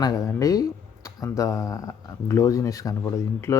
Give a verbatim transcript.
కదండి అంత గ్లోజినెస్ కనపడదు ఇంట్లో